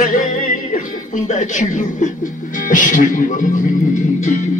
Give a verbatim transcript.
Say that you still love me.